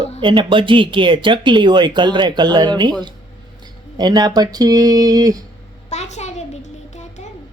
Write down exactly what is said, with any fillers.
એને બજી કે ચકલી હોય કલરે કલરની. એના પછી પાછા